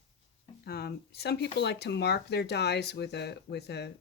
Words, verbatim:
Um, some people like to mark their dies with a with a